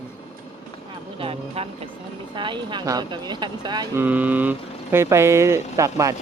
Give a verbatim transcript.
มื้อใดทันก็เงินมีใช้ห่างเดือนก็มีทันใช้อืมเคยไปตักบาตร